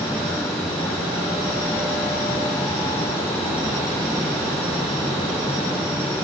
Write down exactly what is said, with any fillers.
(no speech)